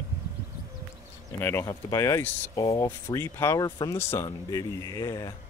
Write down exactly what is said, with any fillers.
And I don't have to buy ice. All free power from the sun, baby, yeah.